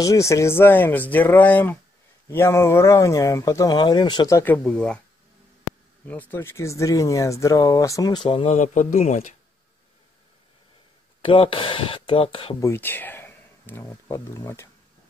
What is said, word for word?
Срезаем, сдираем, ямы выравниваем, потом говорим, что так и было. Но с точки зрения здравого смысла надо подумать, как, как быть. Вот, подумать.